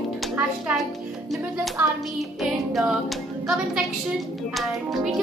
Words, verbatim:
hashtag limitless army in the comment section and video